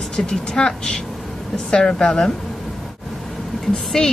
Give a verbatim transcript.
To detach the cerebellum. You can see